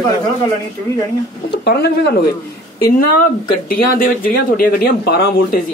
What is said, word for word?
ਪੜਨ ਲੱਗ ਪਏ ਗੱਲ ਹੋ ਗਏ। ਇਹਨਾਂ ਗੱਡੀਆਂ ਦੇ ਵਿੱਚ ਜਿਹੜੀਆਂ ਤੁਹਾਡੀਆਂ ਗੱਡੀਆਂ ਬਾਰਾਂ ਵੋਲਟੇਜ